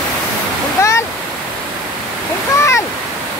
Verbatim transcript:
Uncle! Uncle!